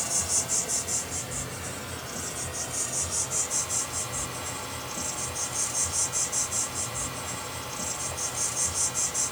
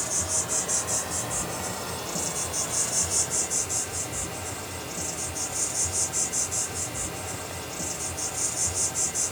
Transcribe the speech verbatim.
(no speech)